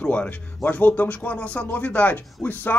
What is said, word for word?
horas. Nós voltamos com a nossa novidade, os